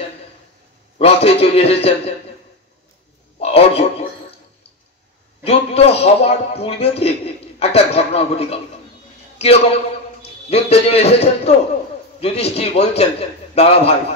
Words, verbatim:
রথে চলে এসেছেন অর্জুন। যুদ্ধ হওয়ার পূর্বে থেকে একটা ঘটনা ঘটে গেল। কিরকম? যুদ্ধে চলে এসেছেন তো যুধিষ্ঠির বলছেন, দাদা ভাই